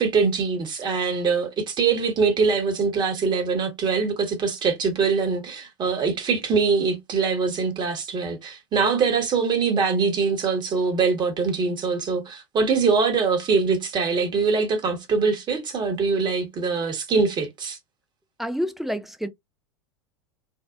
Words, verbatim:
fitted jeans, and uh, it stayed with me till I was in class eleven or twelve because it was stretchable and uh, it fit me till I was in class twelve. Now there are so many baggy jeans also, bell-bottom jeans also. What is your uh, favorite style? Like, do you like the comfortable fits or do you like the skin fits? I used to like skit